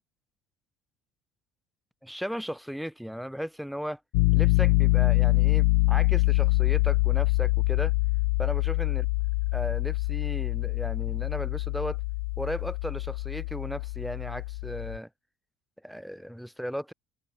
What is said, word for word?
شبه شخصيتي، يعني انا بحس ان هو لبسك بيبقى يعني ايه عاكس لشخصيتك ونفسك وكده. فانا بشوف ان آه، لبسي ل- يعني اللي انا بلبسه دوت قريب اكتر لشخصيتي ونفسي، يعني عكس آه، آه، الستايلات